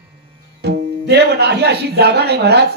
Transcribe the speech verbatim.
देव नाही अशी जागा नाही महाराज.